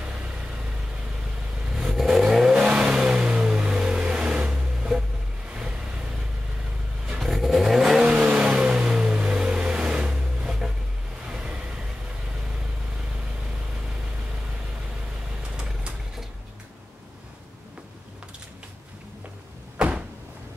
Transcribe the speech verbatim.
(no speech)